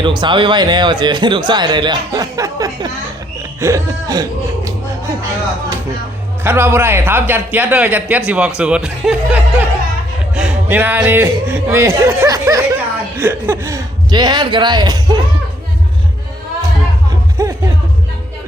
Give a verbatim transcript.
ลูกสาวไม่ไหวแน่ว่าสิลูกชายได้แล้วคันว่าบ่ได้ถามจัดเตี้ยเด้อจัดเตี้ยสิบอกสูตรนี่นะนี่นี่เจ๊แฮนก็ได้